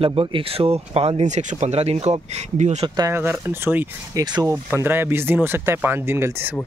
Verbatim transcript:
लगभग एक सौ पाँच दिन से एक सौ पंद्रह दिन को भी हो सकता है, अगर सॉरी एक सौ पंद्रह या बीस दिन हो सकता है, पाँच दिन गलती से वो